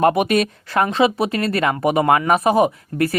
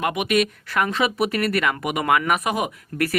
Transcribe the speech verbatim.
সভাপতি সাংসদ প্রতিনিধি রামপদ মান্না সহ বিশিষ্ট